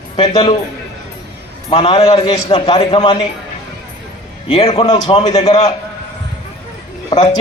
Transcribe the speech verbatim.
పెద్దలు మా నాన్నగారు చేసిన కార్యక్రమాన్ని ఏడుకొండల స్వామి దగ్గర ప్రతి